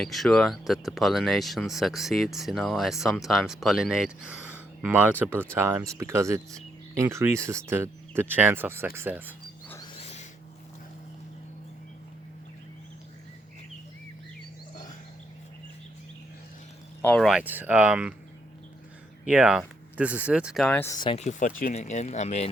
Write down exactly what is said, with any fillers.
Make sure that the pollination succeeds. You know, I sometimes pollinate multiple times because it increases the, the chance of success. Alright, um, yeah, this is it, guys. Thank you for tuning in. I mean,